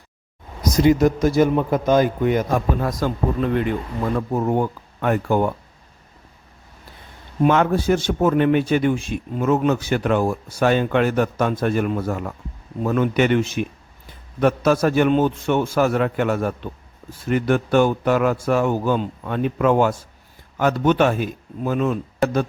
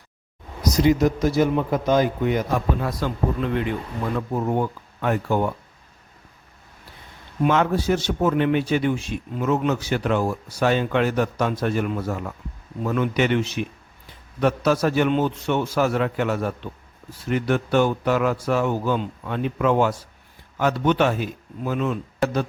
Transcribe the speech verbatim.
श्री दत्त जन्मकथा ऐकूयात आपण. हा संपूर्ण व्हिडिओ मनपूर्वक ऐकावा. मार्गशीर्ष पौर्णिमेच्या दिवशी मृग नक्षत्रावर सायंकाळी दत्तांचा जन्म झाला, म्हणून त्या दिवशी दत्ताचा जन्मोत्सव साजरा केला जातो. श्री दत्त अवताराचा उगम आणि प्रवास अद्भुत आहे, म्हणून दत्त